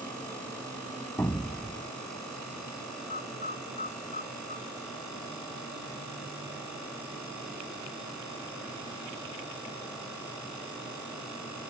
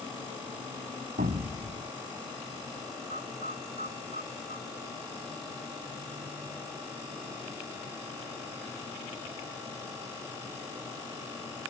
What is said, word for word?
(no speech)